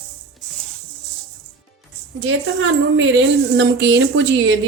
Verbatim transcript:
ਜੇ ਤੁਹਾਨੂੰ ਮੇਰੇ ਨਮਕੀਨ ਭੁਜੀਏ ਦੀ